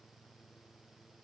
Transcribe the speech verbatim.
(no speech)